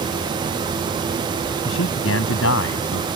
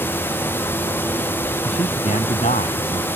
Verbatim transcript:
The sheep began to die.